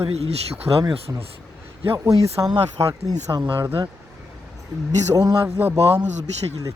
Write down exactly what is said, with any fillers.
bir ilişki kuramıyorsunuz. Ya o insanlar farklı insanlardı. Biz onlarla bağımızı bir şekilde